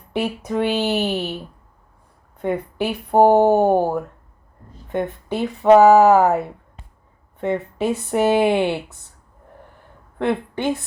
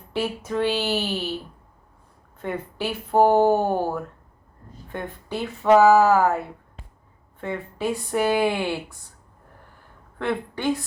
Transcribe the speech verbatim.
fifty-three, fifty-four, fifty-five, fifty-six, fifty-seven.